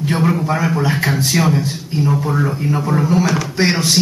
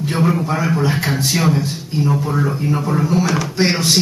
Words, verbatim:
yo preocuparme por las canciones y no por, lo, y no por los números, pero sí